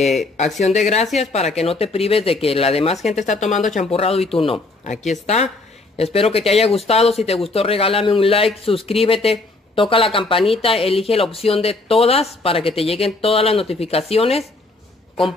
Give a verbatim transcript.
Eh, acción de gracias para que no te prives de que la demás gente está tomando champurrado y tú no. Aquí está. Espero que te haya gustado. Si te gustó, regálame un like, suscríbete, toca la campanita, elige la opción de todas para que te lleguen todas las notificaciones.